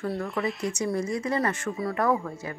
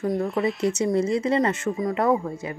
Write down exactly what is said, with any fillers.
সুন্দর করে কেচে মিলিয়ে দিলে না শুকনোটাও হয়ে যাবে।